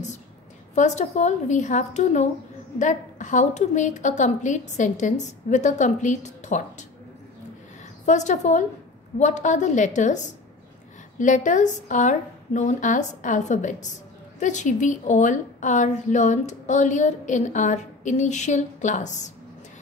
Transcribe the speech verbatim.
First of all, we have to know that how to make a complete sentence with a complete thought. First of all, what are the letters? Letters are known as alphabets, which we all are learned earlier in our initial class.